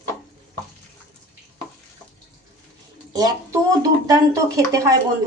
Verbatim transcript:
এত দুর্দান্ত খেতে হয় বন্ধু।